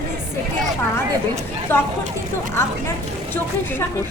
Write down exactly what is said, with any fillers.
সেটে পা দেবেন তখন কিন্তু আপনার চোখের সামনে